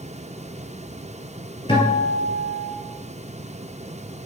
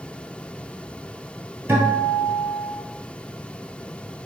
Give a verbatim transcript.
(no speech)